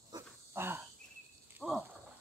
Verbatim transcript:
Ah. Oh.